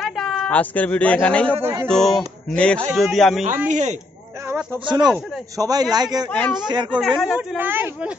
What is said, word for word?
আজকের ভিডিও এখানেই। তো নেক্সট যদি আমি শুনো, সবাই লাইক এন্ড শেয়ার করবেন।